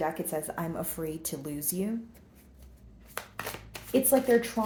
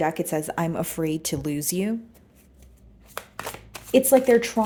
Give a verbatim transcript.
Jack, it says, I'm afraid to lose you. It's like they're trying